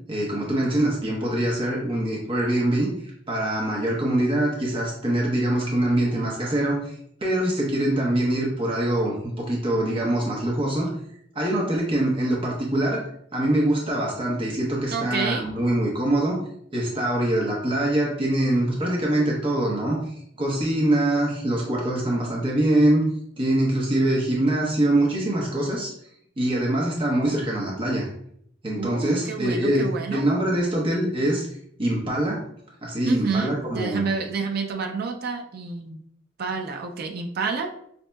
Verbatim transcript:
Eh, como tú mencionas, bien podría ser un eh, Airbnb para mayor comunidad, quizás tener, digamos que un ambiente más casero, pero si se quieren también ir por algo un poquito, digamos, más lujoso, hay un hotel que en, en lo particular a mí me gusta bastante y siento que está Okey. muy, muy cómodo. Está a orilla de la playa, tienen pues prácticamente todo, ¿no? Cocina, los cuartos están bastante bien, tienen inclusive gimnasio, muchísimas cosas y además está muy cercano a la playa. Uh, Entonces, qué eh, bueno, qué eh, el bueno. nombre de este hotel es Impala, así Impala Ujú. Ya como, déjame ver déjame tomar nota. Impala, okey, Impala.